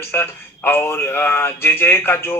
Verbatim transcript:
sir और जे जे का जो